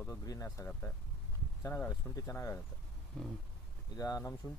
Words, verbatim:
ಅದು ಗ್ರೀನ್ನೆಸ್ ಆಗುತ್ತೆ, ಚೆನ್ನಾಗಾಗುತ್ತೆ, ಶುಂಠಿ ಚೆನ್ನಾಗಾಗುತ್ತೆ. ಈಗ ನಮ್ಮ ಶುಂಠಿ